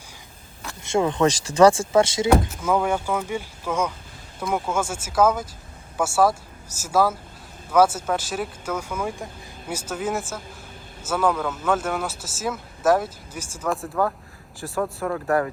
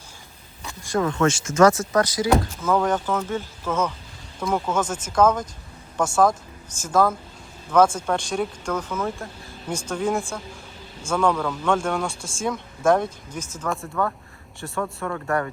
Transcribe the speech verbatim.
Що ви хочете? двадцять перший рік, новий автомобіль, того, тому кого зацікавить, Passat, седан, двадцять перший рік, телефонуйте, місто Вінниця, за номером нуль дев'яносто сім дев'ять двісті двадцять два шістсот сорок дев'ять.